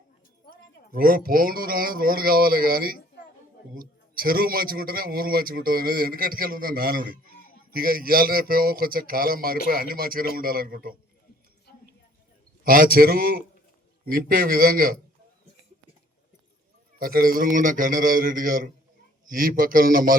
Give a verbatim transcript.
Road పోండు road కావాలి కానీ చెరువు మంచిగా ఉంటేనే ఊరు మంచిగా ఉంటుంది అనేది వెనకటికెళ్ళి ఉన్న నానుడి. ఇక ఇవాళ రేపేమో కొంచెం కాలం మారిపోయి అన్ని మంచిగానే ఉండాలనుకుంటాం. ఆ చెరువు నింపే విధంగా అక్కడ ఎదురుగున్న గణరాజరెడ్డి గారు, ఈ పక్కన ఉన్న